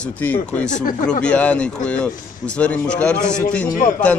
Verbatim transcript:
su ti koji su grobijani, koji u stvari muškarci su ti ta